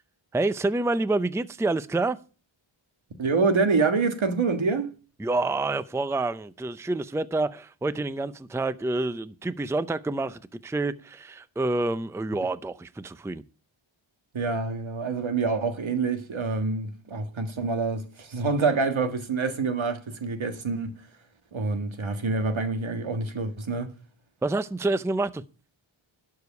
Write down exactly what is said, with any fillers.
Hey Sammy, mein Lieber, wie geht's dir? Alles klar? Jo, Danny, ja, mir geht's ganz gut. Und dir? Ja, hervorragend. Äh, Schönes Wetter. Heute den ganzen Tag äh, typisch Sonntag gemacht, gechillt. Ähm, ja, doch, ich bin zufrieden. Ja, genau. Also bei mir auch ähnlich. Ähm, auch ganz normaler Sonntag, einfach ein bisschen Essen gemacht, ein bisschen gegessen. Und ja, viel mehr war bei mir eigentlich auch nicht los, ne? Was hast du zu essen gemacht?